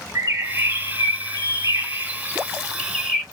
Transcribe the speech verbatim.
(no speech)